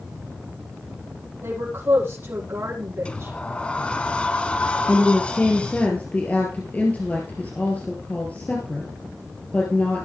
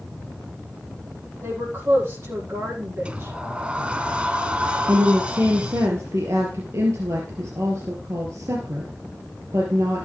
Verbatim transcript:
They were close to a garden bench. And in the same sense, the active intellect is also called separate, but not